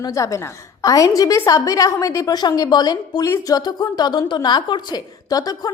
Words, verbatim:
যাবে না। আইনজীবী সাব্বির আহমেদ এ প্রসঙ্গে বলেন, পুলিশ যতক্ষণ তদন্ত না করছে ততক্ষণ